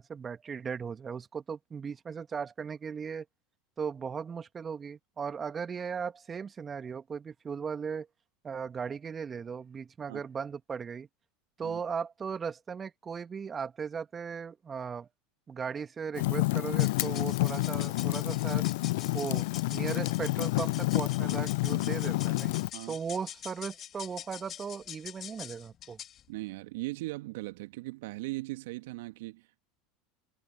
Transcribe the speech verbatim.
से battery dead हो जाए, उसको तो बीच में से चार्ज करने के लिए तो बहुत मुश्किल होगी। और अगर ये आप सेम सिनेरियो कोई भी फ्यूल वाले अ, गाड़ी के लिए ले लो, बीच में हाँ। अगर बंद पड़ गई, तो हम्म। आप तो रास्ते में कोई भी आते जाते अ, गाड़ी से रिक्वेस्ट करोगे तो वो थोड़ा सा थोड़ा सा शायद वो नियरेस्ट पेट्रोल पंप तक पहुंचने लायक फ्यूल दे देता है, नहीं? तो हाँ। वो सर्विस तो वो फायदा तो ईवी में नहीं मिलेगा आपको। नहीं यार, ये चीज़ अब गलत है, क्योंकि पहले ये चीज़ सही था ना कि